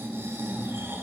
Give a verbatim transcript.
(no speech)